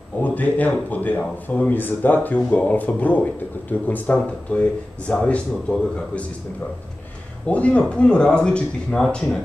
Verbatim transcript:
Ovo dl po d alfa vam je zadati ugao alfa broj, dakle to je konstanta, to je zavisno od toga kako je sistem projektovan. Ovdje ima puno različitih načina